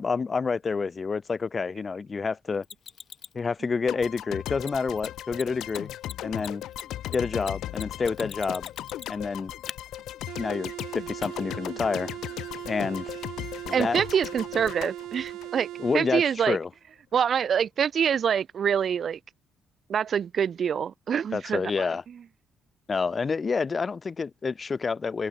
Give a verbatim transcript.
I'm I'm right there with you, where it's like, okay, you know, you have to you have to go get a degree. Doesn't matter what, go get a degree, and then get a job, and then stay with that job, and then now you're fifty something, you can retire, and and that, fifty is conservative. Like fifty well, that's is true. like, well, I mean, like fifty is like really like, that's a good deal. That's a that yeah. Way. No, and it, yeah, I don't think it, it shook out that way